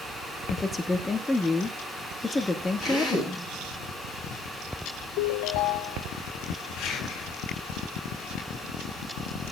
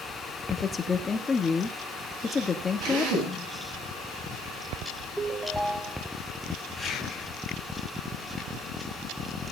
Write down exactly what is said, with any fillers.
If it's a good thing for you, it's a good thing for everyone.